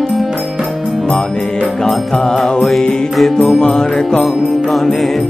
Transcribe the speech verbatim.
মানে গাঁথা ওই যে তোমার কঙ্কনে